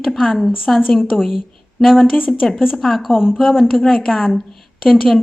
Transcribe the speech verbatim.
พิพิธภัณฑ์ซานซิงตุยในวันที่สิบเจ็ดพฤษภาคมเพื่อบันทึกรายการเทียนเทียน